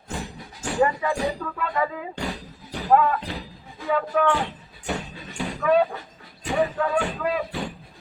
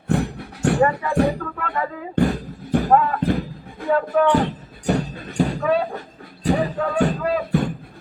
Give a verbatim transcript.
यांच्या नेतृत्वाखाली हा